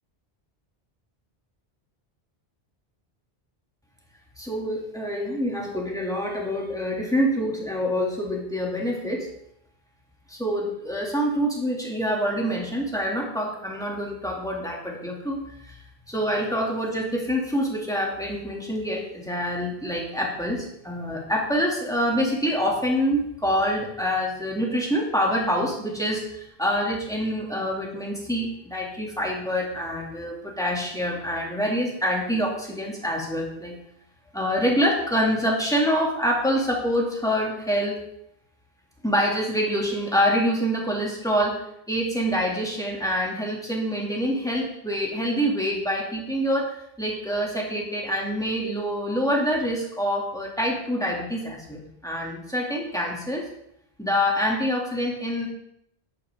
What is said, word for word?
So, uh, yeah, you have quoted a lot about uh, different fruits uh, also with their benefits. So, uh, some fruits which you have already mentioned. So, I am not talk. I'm not going to talk about that particular fruit. So, I'll talk about just different fruits which I haven't mentioned yet, that are like apples. Uh, apples, uh, basically often called as the nutritional powerhouse, which is uh, rich in uh, vitamin C, dietary fiber, and uh, potassium, and various antioxidants as well. Like uh, regular consumption of apple supports heart health by just reducing uh, reducing the cholesterol, aids in digestion, and helps in maintaining health weight, healthy weight by keeping your like uh, satiated, and may low, lower the risk of uh, type two diabetes as well and certain cancers. The antioxidant in